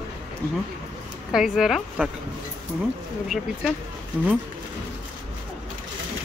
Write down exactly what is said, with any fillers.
Mhm. Kaisera? Tak. Mhm. Dobrze widzę? Mhm.